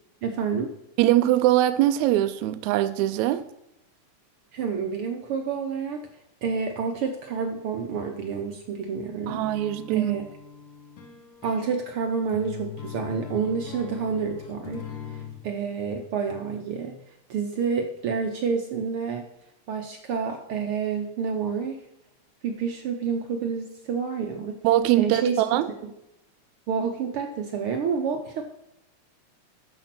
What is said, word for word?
Efendim? Bilim kurgu olarak ne seviyorsun bu tarz dizi? Hem bilim kurgu olarak e, Altered Carbon var, biliyor musun bilmiyorum. Hayır, E, duymadım. Altered Carbon bence çok güzel. Onun dışında The Hundred var. E, bayağı iyi. Diziler içerisinde başka e, ne var? Bir, bir sürü bilim kurgu dizisi var ya. Walking E, Dead şey falan. Walking Dead de severim ama Walk,